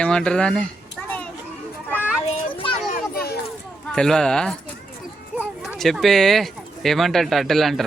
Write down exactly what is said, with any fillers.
ఏమంటారు దాన్ని తెలియదా చెప్పే ఏమంటారు టర్టిల్ అంటారు